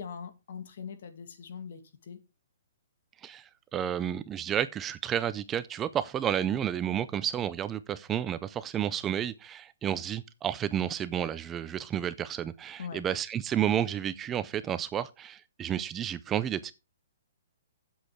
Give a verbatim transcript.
a entraîné ta décision de les quitter? Hem, je dirais que je suis très radical. Tu vois, parfois dans la nuit, on a des moments comme ça où on regarde le plafond, on n'a pas forcément sommeil et on se dit: «Ah en fait non, c'est bon là, je veux je veux être une nouvelle personne» et Ouais. bah, c'est un de ces moments que j'ai vécu en fait un soir et je me suis dit: «J'ai plus envie d'être